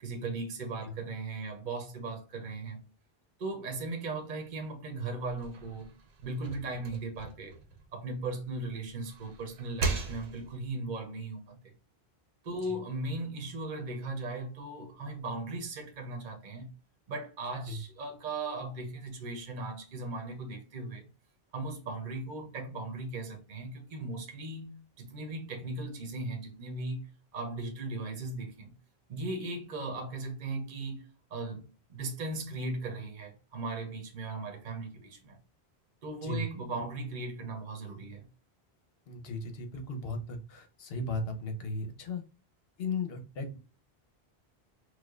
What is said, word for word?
किसी कलीग से बात कर रहे हैं या बॉस से बात कर रहे हैं। तो ऐसे में क्या होता है कि हम अपने घर वालों को बिल्कुल भी टाइम नहीं दे पाते। अपने पर्सनल रिलेशंस को, पर्सनल लाइफ में हम बिल्कुल ही इन्वॉल्व नहीं हो पाते। जी, तो मेन इश्यू अगर देखा जाए तो हम एक बाउंड्रीज सेट करना चाहते हैं, बट आज जी, अ, का अब देखिए सिचुएशन, आज के ज़माने को देखते हुए हम उस बाउंड्री को टेक बाउंड्री कह सकते हैं, क्योंकि मोस्टली जितनी भी टेक्निकल चीज़ें हैं, जितने भी आप डिजिटल डिवाइसेस देखें, ये एक अ, आप कह सकते हैं कि डिस्टेंस क्रिएट कर रही है हमारे बीच में और हमारे फैमिली के बीच में। तो वो जी। एक बाउंड्री क्रिएट करना बहुत ज़रूरी है। जी, जी, जी, बिल्कुल बहुत सही बात आपने कही। अच्छा, इन टेक